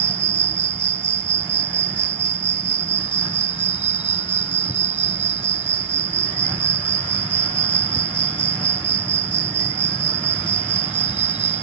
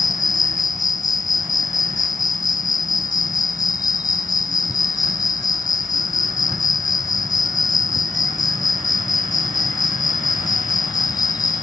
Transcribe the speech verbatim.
(no speech)